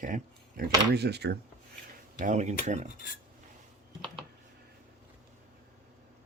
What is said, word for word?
Okay, there's our resistor. Now we can trim it.